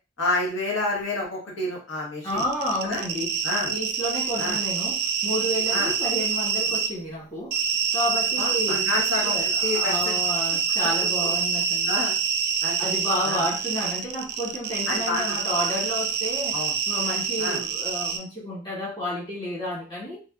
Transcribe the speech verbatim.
ఆ ఐదు వేలు, ఆరు వేలు ఒక్కొక్కటీను ఆ ఆ! మెషిన్ కదా! అవునండి. ఆ! లీస్‌లోనే ఆ! కొన్నాను నేను. ఆ! మూడు వేలది పదిహేను వందలకొచ్చింది నాకు. కాబట్టి ఆ! సగానికి సగం యాభై పర్సెంట్ ఆహ్, చాలా బావుందసలు. ఆ! అది. అది బా ఆ! వాడుతున్నాను. అంటే నాకు కొంచెం అది బాగా టెన్షనయిందనమాట. ఆర్డర్‌లో వస్తే అవును. మ మంచి ఆ! ఆహ్, మంచిగుంటదా? క్వాలిటీ లేదా అని. కానీ